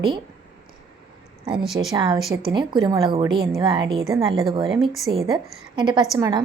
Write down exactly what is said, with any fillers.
പൊടി, അതിനുശേഷം ആവശ്യത്തിന് കുരുമുളക് പൊടി എന്നിവ ആഡ് ചെയ്ത് നല്ലതുപോലെ മിക്സ് ചെയ്ത് അതിൻ്റെ പച്ചമണം